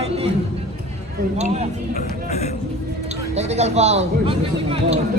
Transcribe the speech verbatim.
Technical foul.